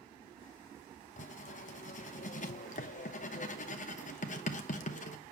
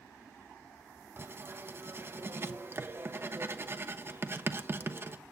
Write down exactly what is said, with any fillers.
(no speech)